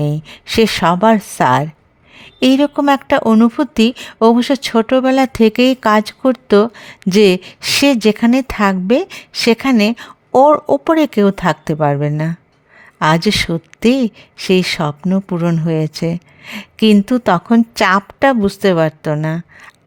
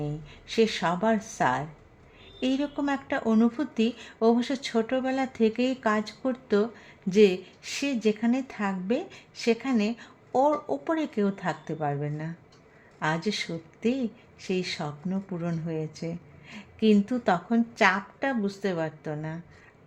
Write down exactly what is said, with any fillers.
সে সবার স্যার। এইরকম একটা অনুভূতি অবশ্য ছোটোবেলা থেকেই কাজ করত যে সে যেখানে থাকবে সেখানে ওর ওপরে কেউ থাকতে পারবে না। আজ সত্যি সেই স্বপ্ন পূরণ হয়েছে, কিন্তু তখন চাপটা বুঝতে পারত না।